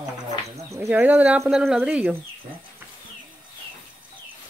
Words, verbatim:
¿Y ahorita le van a poner los ladrillos? ¿Sí?